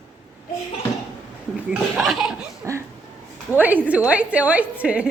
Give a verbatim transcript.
হয়েছে হয়েছে হয়েছে